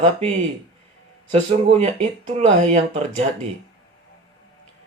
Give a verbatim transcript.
Tapi sesungguhnya itulah yang terjadi.